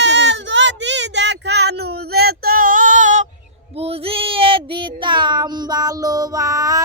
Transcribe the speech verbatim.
যদি দেখানো যেত বুঝিয়ে দিতাম ভালোবাসা।